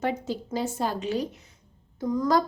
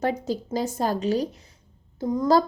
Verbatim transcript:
but thickness ಆಗಲಿ ತುಂಬ